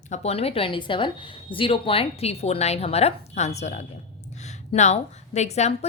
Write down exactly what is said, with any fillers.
Upon में twenty seven, zero point three four nine हमारा answer आ गया। Now the example